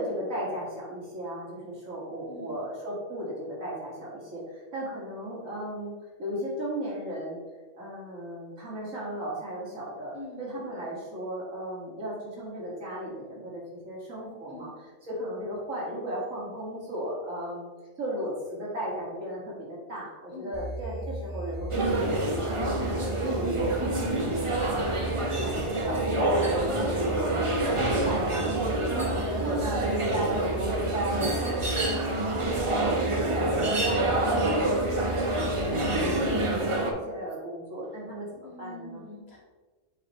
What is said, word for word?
这个代价小一些啊，就是说我我受雇的这个代价小一些，但可能嗯有一些中年人，嗯他们上有老下有小的，对他们来说，嗯要支撑这个家里的整个的这些生活嘛，所以可能这个换如果要换工作，嗯就裸辞的代价就变得特别的大。我觉得这这时候人们